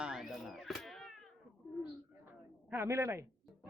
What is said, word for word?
ito na. Ha, milay na